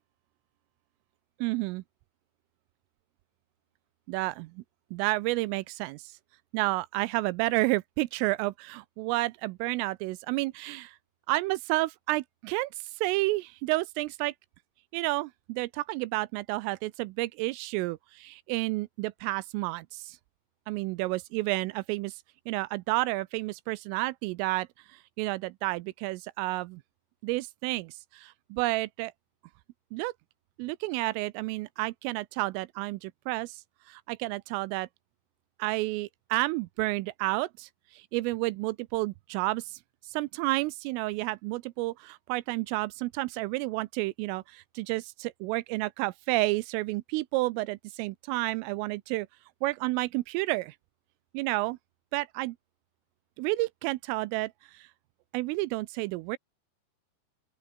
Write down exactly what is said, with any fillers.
Mm-hmm. That that really makes sense. Now I have a better picture of what a burnout is. I mean, I myself, I can't say those things like, you know, they're talking about mental health. It's a big issue in the past months. I mean, there was even a famous, you know, a daughter, a famous personality that, you know, that died because of these things. But uh, look, looking at it, I mean, I cannot tell that I'm depressed. I cannot tell that I am burned out, even with multiple jobs. Sometimes, you know, you have multiple part-time jobs. Sometimes I really want to, you know, to just work in a cafe serving people, but at the same time, I wanted to work on my computer, you know. But I really can't tell that I really don't say the word.